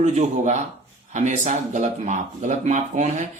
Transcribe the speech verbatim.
जो होगा हमेशा गलत माप। गलत माप कौन है?